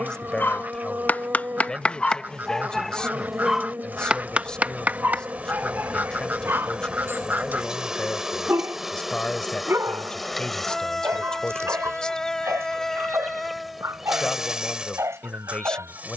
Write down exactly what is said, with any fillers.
was the Baron of Cowley. Then he had taken advantage of the smoke and the sort of obscure mist which covered the intrepid approacher to glide along the barricade as far as that cage of paving stones where the torch was fixed. A redoubtable moment of inundation when